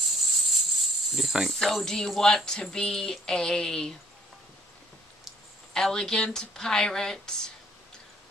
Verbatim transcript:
What do you think? So do you want to be a elegant pirate